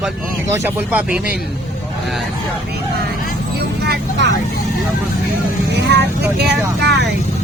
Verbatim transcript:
Negotiable pa, female. Ayan. Yung card card. We have the care card.